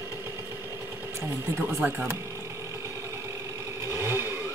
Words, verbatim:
I didn't think it was like a